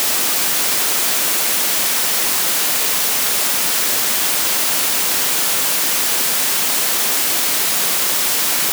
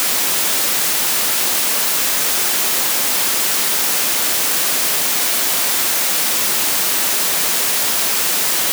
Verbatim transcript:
(no speech)